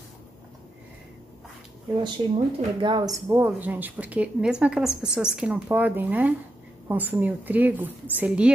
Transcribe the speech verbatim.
Eu achei muito legal esse bolo, gente, porque mesmo aquelas pessoas que não podem, né, consumir o trigo, celíacos,